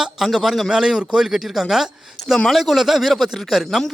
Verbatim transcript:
அங்கே பாருங்கள் மேலேயும் ஒரு கோயில் கட்டியிருக்காங்க. இந்த மலைக்குள்ளே தான் வீரபத்திரர் இருக்கார். நம்